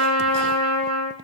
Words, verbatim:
(no speech)